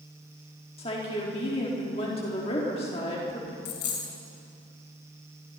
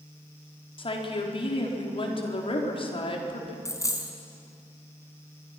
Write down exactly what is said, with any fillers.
Psyche obediently went to the riverside.